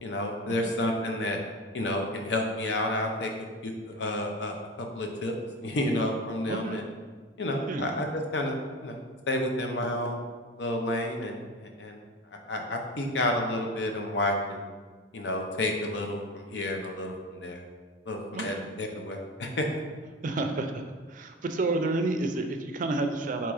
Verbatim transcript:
You know, there's something that, you know, can help me out, I'll take a few uh, a a couple of tips, you know, from them, and, you know, I I just kinda, you know, stay within my own little lane, and and and I I I peek out a little bit and watch and, you know, take a little from here and a little from there, a little from Okay. every everywhere. But so are there any is it if you kinda had to shout out